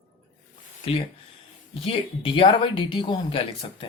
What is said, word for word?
Clear. ये D R Y D T को हम क्या लिख सकते हैं,